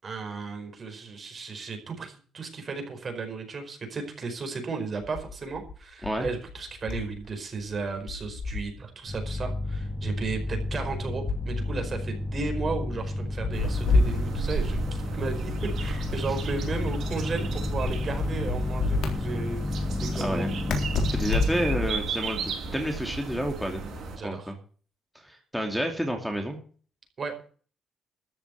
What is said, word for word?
un- je- je- J'ai j'ai tout pris, tout ce qu'il fallait pour faire de la nourriture, parce que tu sais, toutes les sauces et tout, on les a pas forcément. Ouais. Et j'ai pris tout ce qu'il fallait, huile de sésame, sauce d'huître, tout ça, tout ça. J'ai payé peut-être quarante euros, mais du coup, là, ça fait des mois où genre je peux me faire des sauter des nouilles, tout ça, et je kiffe ma vie. Et j'en fais même au congèle pour pouvoir les garder et en manger dès que j'ai dès que j'en Ah ouais. mange. T'as déjà fait. Euh, t'aimes t'aimes les sushis déjà ou pas? Pour le coup. J'adore. T'en as déjà fait dans faire maison? Ouais,